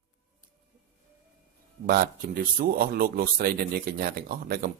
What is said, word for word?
บาดจิมเดซูออกโลกโลกสไลเดนเนกัญญาแต่งออกได้กำ